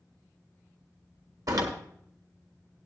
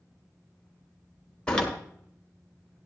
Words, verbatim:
(no speech)